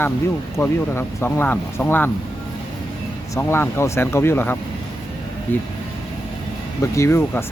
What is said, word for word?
ล้านวิวกว่าวิวนะครับสองล้านสองล้านสองล้านเก้าแสนกว่าวิวแล้วครับอีกเมื่อกี้วิวกับ